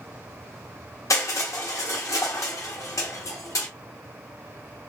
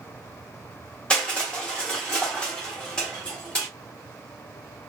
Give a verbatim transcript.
(no speech)